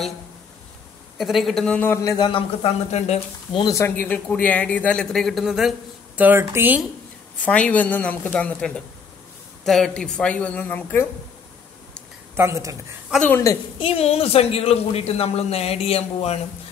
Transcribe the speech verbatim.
എത്ര കിട്ടുന്നതെന്ന് പറഞ്ഞാൽ നമുക്ക് തന്നിട്ടുണ്ട്. മൂന്ന് സംഖ്യകൾ കൂടി ആഡ് ചെയ്താൽ എത്ര കിട്ടുന്നത്? തേർട്ടീൻ ഫൈവ് എന്ന് നമുക്ക് തന്നിട്ടുണ്ട്. തേർട്ടി ഫൈവ് എന്ന് നമുക്ക് തന്നിട്ടുണ്ട്. അതുകൊണ്ട് ഈ മൂന്ന് സംഖ്യകളും കൂടിയിട്ട് നമ്മളൊന്ന് ആഡ് ചെയ്യാൻ പോവാണ്.